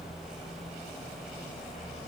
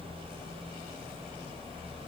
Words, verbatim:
(no speech)